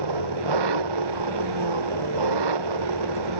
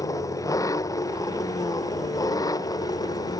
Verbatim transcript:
(no speech)